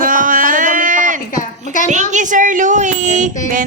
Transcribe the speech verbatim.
Para daw may pakapika. Magkano? Thank you, Sir Louie.